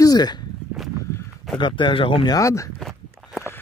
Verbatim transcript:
quiser. Tá com a terra já romeada.